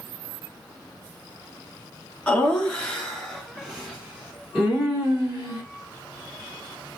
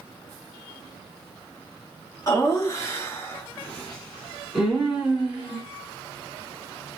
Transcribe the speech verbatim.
Oh. Mm.